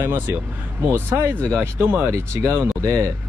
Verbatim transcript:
ますよ。もうサイズが一回り違うので、